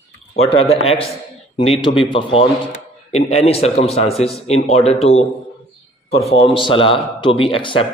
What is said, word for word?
What are the acts need to be performed in any circumstances in order to perform salah to be accepted?